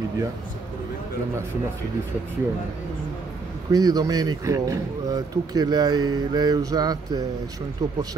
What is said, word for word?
la massima soddisfazione. Quindi Domenico, eh, tu che le hai, le hai usate, sono in tuo possesso?